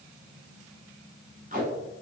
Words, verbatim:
(no speech)